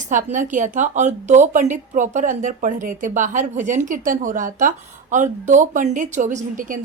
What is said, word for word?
स्थापना किया था और दो पंडित प्रॉपर अंदर पढ़ रहे थे। बाहर भजन कीर्तन हो रहा था और दो पंडित चौबीस घंटे के अंदर